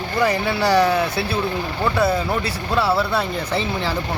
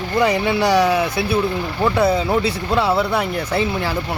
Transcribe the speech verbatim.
பூரா என்னென்ன செஞ்சு கொடுக்குங்க போட்ட நோட்டீஸுக்கு பூரா அவர் தான் இங்கே சைன் பண்ணி அனுப்பணும்.